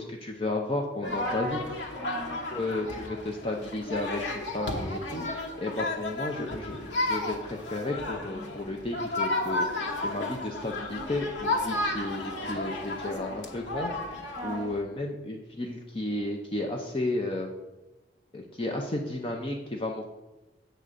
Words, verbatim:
que tu veux avoir pendant ta vie. Que tu veux te stabiliser avec une femme et tout. Et bah pour moi, je, je, je vais préférer pour, pour le début de, de, de ma vie de stabilité, une vie qui, qui est, je vais dire, un peu grande, ou euh, même une ville qui est, qui est assez, euh, qui est assez dynamique, qui va me